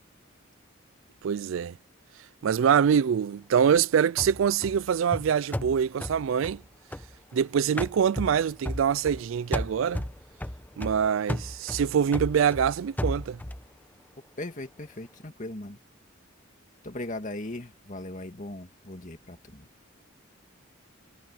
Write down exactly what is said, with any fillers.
Pois é. Mas, meu amigo, então eu espero que você consiga fazer uma viagem boa aí com a sua mãe. Depois você me conta mais, eu tenho que dar uma saidinha aqui agora. Mas se for vir pra B H, você me conta. Pô, perfeito, perfeito, tranquilo, mano. Muito obrigado aí, valeu aí, bom, bom dia aí pra tu.